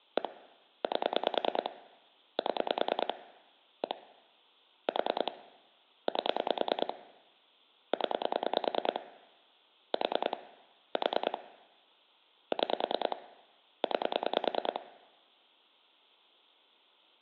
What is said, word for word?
(no speech)